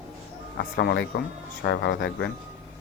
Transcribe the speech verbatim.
আসসালামু আলাইকুম, সবাই ভালো থাকবেন।